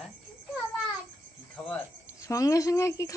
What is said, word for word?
সঙ্গে সঙ্গে কি